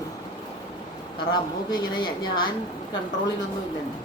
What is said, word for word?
കാരണം അമ്മൂക്ക് ഇങ്ങനെ ഞാൻ കൺട്രോളിനൊന്നും ഇല്ലല്ലോ.